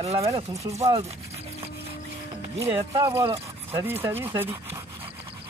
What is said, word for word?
எல்லா வேலையும் சுறுசுறுப்பாகுது. வீடு எத்தா போதும் சதி சதி சதி.